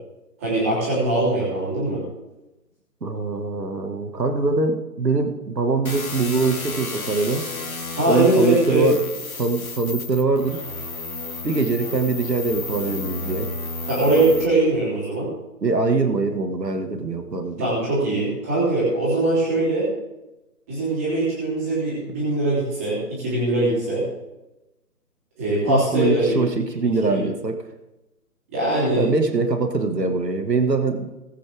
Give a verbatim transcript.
Hani akşam almıyor, anladın mı? Aa, kanka zaten benim babam da Muğla'da iş yapıyor Sakarya'da. Ha Onun evet evet tanıdıkları var, evet. tan tanıdıkları vardır. Bir gecelik ben bir rica ederim kahverengiz diye. Ha, oraya uçağa inmiyorum o zaman. E, ayırma ayırma onu ben hallederim ya o kadar değil. Tamam, çok iyi. Kanka o zaman şöyle, bizim yeme içmemize bir bin lira gitse, iki bin lira gitse, e, pastaya Aslında da kişi başı iki bin lira iki bin. ayırsak. Yani Yani beş bine kapatırız ya burayı. Benim zaten